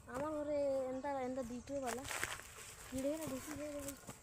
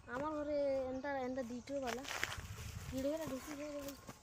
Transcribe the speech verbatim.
আমার ঘরে এন্টা এন্টা দিতে বলা ভিডিওটা বেশি হয়ে গেল।